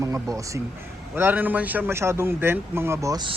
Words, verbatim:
mga bossing. Wala rin naman siya masyadong dent mga boss.